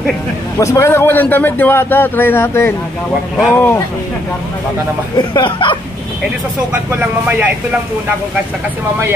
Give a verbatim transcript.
Mas maganda kung walang damit, Diwata. Try natin. Oo. Baka naman. Eh, sa sukat ko lang mamaya. Ito lang muna kung kasi, kasi mamaya.